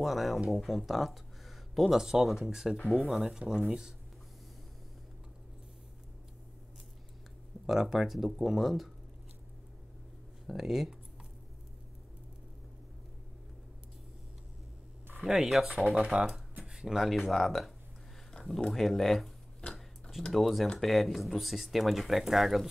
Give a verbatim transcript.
né, um bom contato. Toda a solda tem que ser boa, né, falando nisso. Agora a parte do comando. Aí. E aí a solda tá finalizada do relé de doze amperes do sistema de pré-carga do